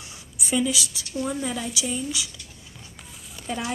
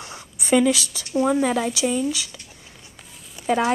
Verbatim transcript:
finished one that I changed. That I